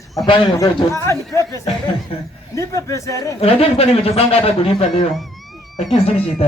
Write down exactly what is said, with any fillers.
Hapana, ni ngoja. Ah, nipe pesa. Nipe pesa. Unajua nilikuwa nimejipanga hata kulipa leo. Lakini sisi